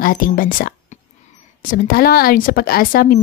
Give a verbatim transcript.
ating bansa. Samantala, ayon sa Pag-asa, may